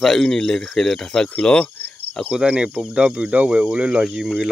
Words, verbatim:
Sa uni le khele thasa khulo akhoda ne popda buda we ole logi mu